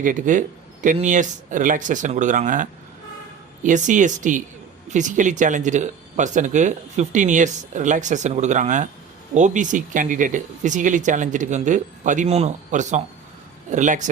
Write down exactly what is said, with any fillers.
கேட்டுக்கு ten years relaxation கொடுக்குறாங்க. SC ST physically challenge பர்சனுக்கு ஃபிஃப்டீன் இயர்ஸ் ரிலாக்ஸேஷன் கொடுக்குறாங்க. ஓபிசி கேண்டிடேட்டு ஃபிசிக்கலி சேலஞ்சுக்கு வந்து பதிமூணு வருஷம் ரிலாக்ஸேஷன்